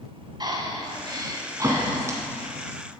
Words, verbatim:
(no speech)